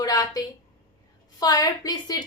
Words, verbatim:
রাতে ফায়ারপ্লেসের